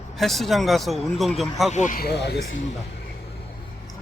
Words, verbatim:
헬스장 가서 운동 좀 하고 들어가겠습니다.